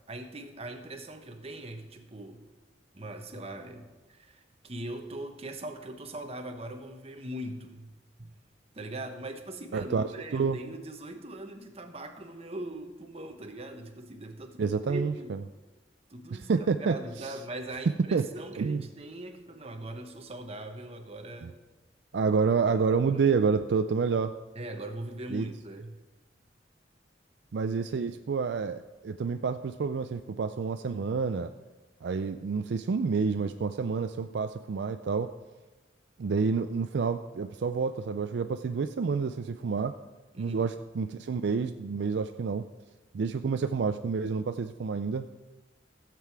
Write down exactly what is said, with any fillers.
A, inte- a impressão que eu tenho é que, tipo, uma, sei lá, é que eu tô, que é sal, que eu tô saudável agora, eu vou viver muito, tá ligado? Mas, tipo assim, Ah, tu mano, acha que velho, eu tu... tenho dezoito anos de tabaco no meu pulmão, tá ligado? Tipo assim, deve estar tudo Exatamente, preto, cara. tudo descamado, sabe? Mas a impressão que a gente tem é que, não, agora eu sou saudável, agora, Agora, agora eu mudei, agora eu tô, tô melhor. é, agora eu vou viver muito, E, velho. mas esse aí, tipo, é, eu também passo por esse problema, assim, tipo, eu passo uma semana, aí, não sei se um mês, mas, tipo, uma semana, assim, eu passo a fumar e tal. Daí, no, no final, a pessoa volta, sabe? Eu acho que eu já passei duas semanas, assim, sem fumar. Não- Eu acho, Uhum. não sei se um mês, um mês eu acho que não. Desde que eu comecei a fumar, acho que um mês eu não passei sem fumar ainda.